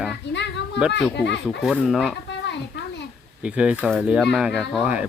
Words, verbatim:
เบิดสู่ขู่สู่คนเนาะที่เคยซอยเหลือมากก็ขอให้